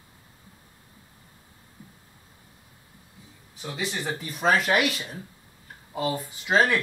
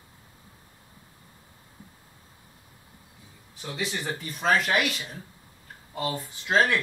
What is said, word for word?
So this is the differentiation of strategy